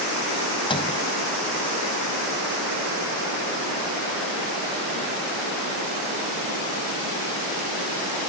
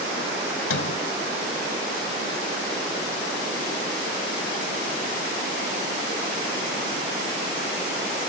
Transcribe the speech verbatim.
(no speech)